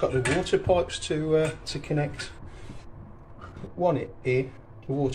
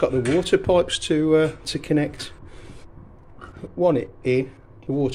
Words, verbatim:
Got the water pipes to uh, to connect. One in, the water